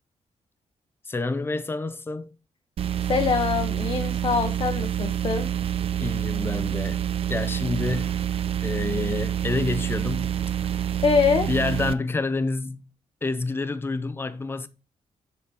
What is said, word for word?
Selam Rümeysa, nasılsın? Selam, iyiyim sağ ol. Sen nasılsın? İyiyim ben de. Ya şimdi eee, eve geçiyordum. Bir Ee, yerden bir Karadeniz ezgileri duydum. Aklıma